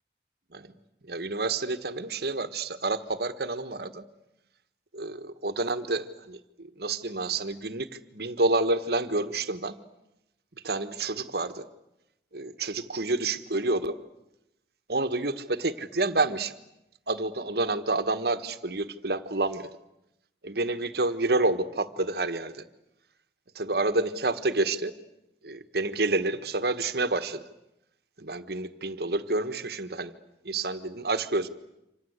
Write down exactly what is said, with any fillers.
Hani ya üniversitedeyken benim şey vardı işte Arap Haber kanalım vardı. Ee, O dönemde hani nasıl diyeyim ben sana günlük bin dolarları falan görmüştüm ben. Bir tane bir çocuk vardı. Ee, çocuk kuyuya düşüp ölüyordu. Onu da YouTube'a tek yükleyen benmişim. Adı o, o dönemde adamlar da hiç böyle YouTube falan kullanmıyordu. E, benim video viral oldu, patladı her yerde. E, tabii aradan iki hafta geçti. E, benim gelirleri bu sefer düşmeye başladı. Ben günlük bin dolar görmüşüm şimdi hani insan dediğin aç gözlü.